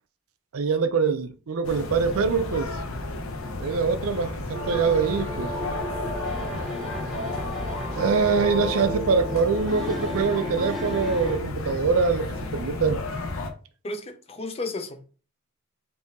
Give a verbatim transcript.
Ahí anda con el, uno con el padre enfermo, pues, ahí la otra más que estar pegado ahí, pues. Hay la chance para jugar uno que otro juego en el teléfono, computadora, lo que se permita. Pero es que justo es eso.